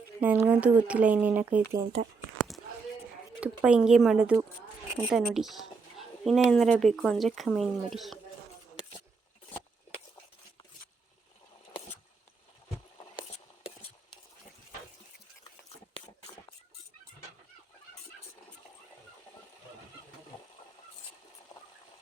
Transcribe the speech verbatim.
ನನಗಂತೂ ಗೊತ್ತಿಲ್ಲ ಇನ್ನೇನಕ್ಕೈತೆ ಅಂತ. ತುಪ್ಪ ಹಿಂಗೆ ಮಾಡೋದು ಅಂತ ನೋಡಿ. ಇನ್ನೂ ಏನಾರ ಬೇಕು ಅಂದರೆ ಕಮೆಂಟ್ ಮಾಡಿ.